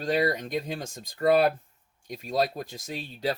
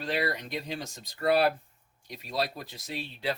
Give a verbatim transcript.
there and give him a subscribe. If you like what you see, you definitely